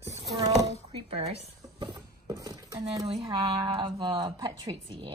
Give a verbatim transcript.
squirrel creepers. And then we have uh, pet treats.